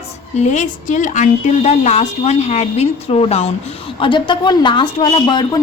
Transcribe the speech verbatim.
lay still until the last one had been thrown down. और जब तक वो लास्ट वाला बर्ड को